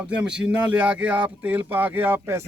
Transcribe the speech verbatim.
ਆਪਦੀਆਂ ਮਸ਼ੀਨਾਂ ਲਿਆ ਕੇ ਆਪ ਤੇਲ ਪਾ ਕੇ ਆਪ ਪੈਸੇ